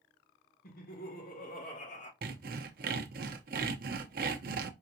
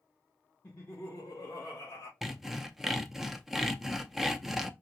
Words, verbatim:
(no speech)